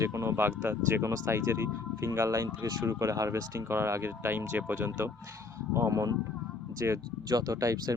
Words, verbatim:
যে কোনো বাগদা যে কোনো সাইজেরই ফিঙ্গার লাইন থেকে শুরু করে হারভেস্টিং করার আগের টাইম যে পর্যন্ত অমন যে যত টাইপসের